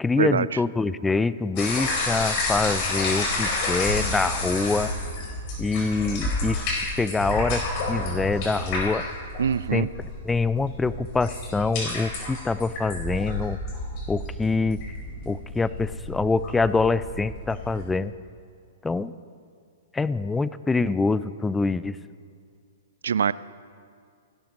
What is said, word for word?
cria de Verdade. todo jeito, deixa fazer o que quer na rua e, e pegar a hora que quiser da rua, sem Uhum. nenhuma preocupação o que estava fazendo, o que, o que a pessoa, o que a adolescente está fazendo. Então, é muito perigoso tudo isso. Demais.